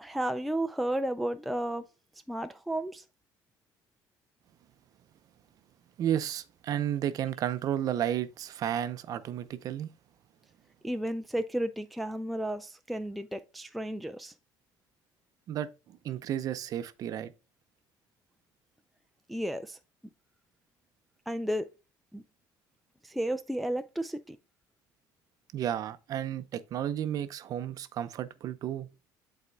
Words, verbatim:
Have you heard about uh, smart homes? Yes, and they can control the lights, fans automatically. Even security cameras can detect strangers. That increases safety, right? Yes, and uh, saves the electricity. Yeah, and technology makes homes comfortable too.